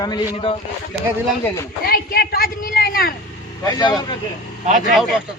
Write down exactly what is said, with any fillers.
আমি লিয়ে নি তো দেখে দিলাম যে এই কে টজ নিল না আচ্ছা আচ্ছা